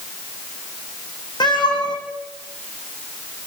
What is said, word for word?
(no speech)